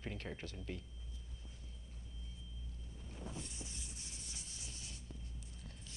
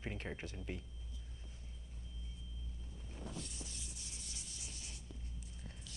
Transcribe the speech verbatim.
creating characters in V.